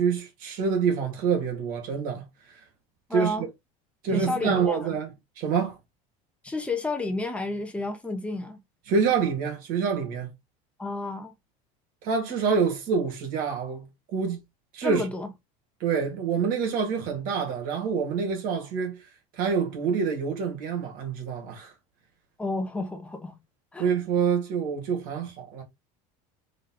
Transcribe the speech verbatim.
去吃的地方特别多，真的，就啊，是就是学校里散落面啊？在什么是学校里面还是学校附近啊？学校里面，学校里面，啊，它至少有四五十家，我估计至少。这么多。对，我们那个校区很大的，然后我们那个校区它还有独立的邮政编码，你知道吗？哦，所以说就就还好了。